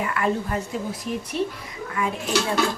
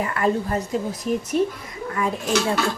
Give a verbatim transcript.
আলু ভাজতে বসিয়েছি। আর এই দেখো